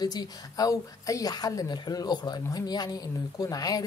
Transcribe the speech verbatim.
او اي حل من الحلول الاخرى. المهم يعني انه يكون عارف